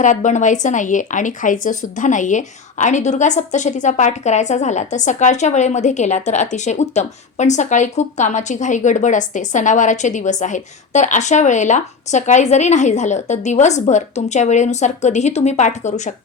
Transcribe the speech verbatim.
घरात बनवायचं नाहीये आणि खायचं सुद्धा नाहीये आणि दुर्गा सप्तशतीचा पाठ करायचा झाला तर सकाळच्या वेळेमध्ये केला तर अतिशय उत्तम, पण सकाळी खूप कामाची घाई गडबड असते, सणावाराचे दिवस आहेत, तर अशा वेळेला सकाळी जरी नाही झालं तर दिवसभर तुमच्या वेळेनुसार कधीही तुम्ही पाठ करू शकता.